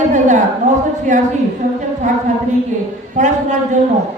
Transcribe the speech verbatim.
নশো ছিয়াশি সংখ্যক ছাত্রছাত্রীকে পড়াশোনার জন্য